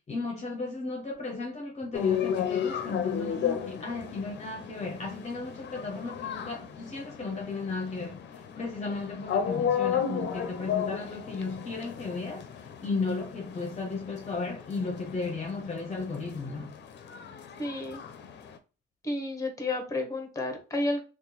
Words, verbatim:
Y muchas veces no te presentan el contenido que a ti te gusta, entonces es como que, ay, aquí no hay nada que ver. Así tengas muchas plataformas, pero nunca, tú sientes que nunca tienes nada que ver, precisamente por lo que mencionas, como que te presentan lo que ellos quieren que veas y no lo que tú estás dispuesto a ver y lo que te debería mostrar ese algoritmo, ¿no? Sí, y yo te iba a preguntar, ¿hay